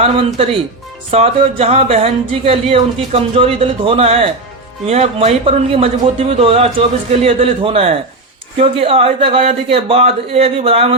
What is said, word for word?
प्रधानमंत्री। साथियों, जहां बहन जी के लिए उनकी कमजोरी दलित होना है, वहीं पर उनकी मजबूती भी दो हज़ार चौबीस के लिए दलित होना है, क्योंकि आज तक आजादी के बाद एक भी प्रधानमंत्री